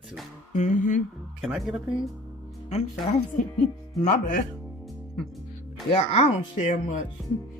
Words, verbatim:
too. Mm-hmm. Can I get a pen? I'm sorry. My bad. Yeah, I don't share much.